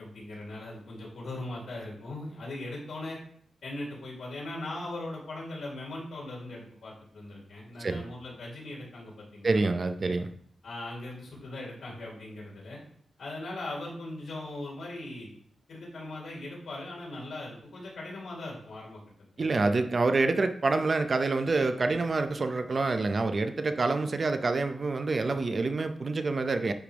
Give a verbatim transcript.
அப்படிங்கிறனால அது கொஞ்சம் கொடூரமா தான் இருக்கும். அது எடுத்தோனே என்னன்ட்டு போய் பார்த்தேன். ஏன்னா நான் அவரோட படங்கள்ல மெமெண்டோல இருந்து எடுத்து பார்த்துட்டு இருந்திருக்கேன். நான் சரி. நம்ம ஊர்ல கஜினி எடுத்தாங்க பார்த்தீங்களா? தெரியுங்க. அது தெரியும். ஆ அங்கருந்து சுட்டு தான் எடுத்தாங்க அப்படிங்கிறதுல. அதனால அவர் கொஞ்சம் ஒரு மாரி கிறுக்குத்தனமா தான் எடுப்பாரு. ஆனா நல்லா இருக்கும். கொஞ்சம் கடினமா தான் இருக்கும் ஆரம்ப கட்டத்துல. இல்ல அதுக்கு அவரு எடுக்கிற படம்லாம் கதையில வந்து கடினமா இருக்கு சொல்றதுக்கெல்லாம் இல்லங்க. அவரு எடுத்துட்ட களமும் சரி, அது கதையமைப்பும் வந்து எல்லாம் எளிமையா புரிஞ்சுக்கிற மாரி தான் இருக்கு.